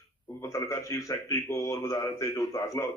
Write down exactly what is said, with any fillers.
मुतल्लिका chief secretary को और वजारत जो दाखिला